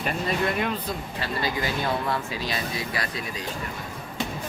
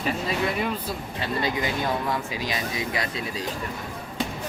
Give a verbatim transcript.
Kendine güveniyor musun? Kendime güveniyor olmam senin yeneceğin gerçeğini değiştirmez.